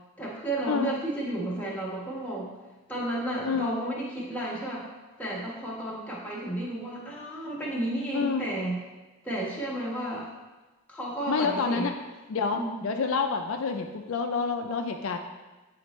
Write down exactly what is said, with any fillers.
แต่เพื่อนเรคา่เลือะ กที่จะอยู่กับแฟนเรา เราก็งง ตอนนั้นน่ะเเราก็ออ ไม่ได้คิดไรใช่เปล่า แต่แล้วพอตอนกลับไปถึงได้รู้ว่า อ้าว มันเป็นอย่างงี้นี่เอง แต่ เออ แต่เชื่อไหมว่า เขาก็ไม่ ปฏแลิ้วตอนนเหั้นตุ น่ะ เดี๋ยว อืม เดี๋ยวเธอเล่าก่อนว่าเธอเห็นปุ๊บ แล้ว แล้ว แล้ว แล้วเหตุการณ์